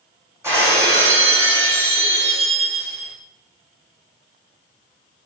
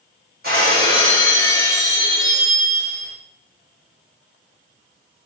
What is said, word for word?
(no speech)